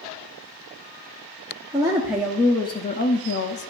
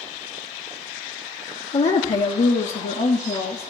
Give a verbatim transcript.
Atlanta had rules of their own hills.